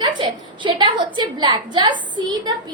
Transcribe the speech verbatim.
ঠিক আছে, সেটা হচ্ছে ব্ল্যাক। Just see the